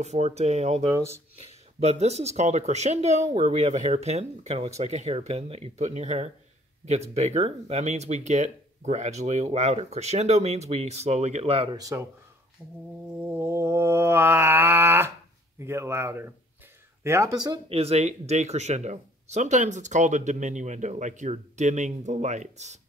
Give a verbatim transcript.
forte, all those. But this is called a crescendo, where we have a hairpin. Kind of looks like a hairpin that you put in your hair. It gets bigger. That means we get gradually louder. Crescendo means we slowly get louder. So, we get louder. The opposite is a decrescendo. Sometimes it's called a diminuendo, like you're dimming the lights.